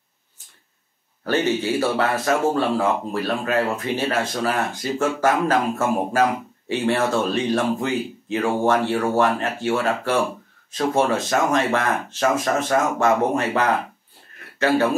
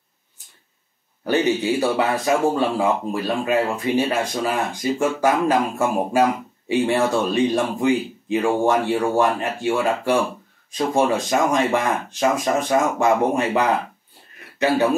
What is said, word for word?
Lấy địa chỉ tôi ba sáu bốn năm North mười lăm Drive, Phoenix, Arizona, zip code tám năm không một năm. Email tôi lilamvi zero one zero one at yahoo chấm com. Số phone là sáu hai ba sáu sáu sáu ba bốn hai ba. Trân trọng